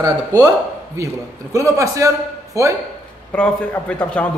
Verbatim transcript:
separado por vírgula. Tranquilo, meu parceiro? Foi? Para aproveitar para tirar uma